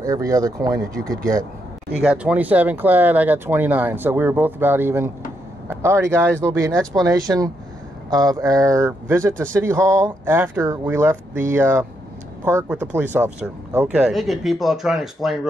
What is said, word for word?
every other coin that you could get. He got twenty-seven clad, I got twenty-nine, so we were both about even. Alrighty guys, there'll be an explanation of our visit to City Hall after we left the uh, park with the police officer. Okay. Hey good people, I'll try and explain real